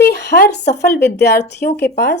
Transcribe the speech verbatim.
हर सफल विद्यार्थियों के पास